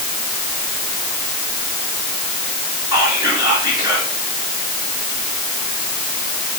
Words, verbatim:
On your lucky go.